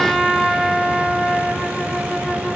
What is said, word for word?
(no speech)